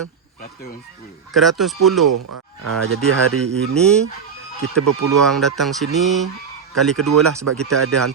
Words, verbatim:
seratus sepuluh. Ha, jadi hari ini kita berpeluang datang sini kali kedua lah sebab kita ada